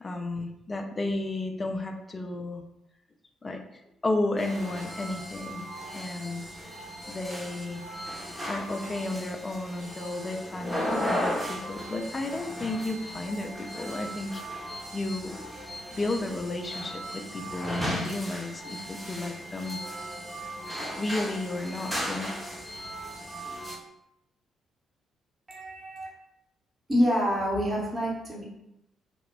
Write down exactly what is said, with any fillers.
um, that they don't have to like owe anyone anything, and they are okay on their own until they find other people. But I don't think you find their people. I think you build a relationship with people and you realize if you like them really or not. You know? Yeah, we have like to